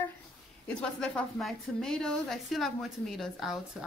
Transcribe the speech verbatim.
is what's left of my tomatoes. I still have more tomatoes out, so